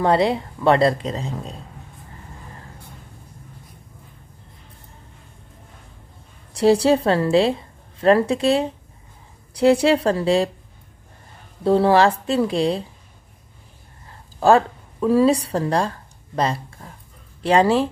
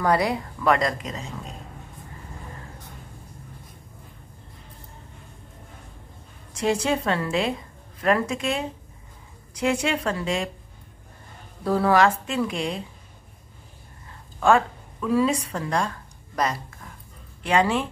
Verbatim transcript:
हमारे बॉर्डर के रहेंगे। छः छः फंदे फ्रंट के, छः छः फंदे दोनों आस्तीन के और उन्नीस फंदा बैक का, यानी